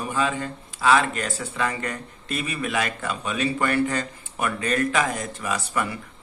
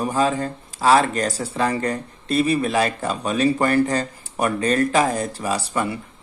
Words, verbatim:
भार है, are gas स्थिरांक है, टी वी विलायक का बॉइलिंग पॉइंट है और डेल्टा एच वाष्पन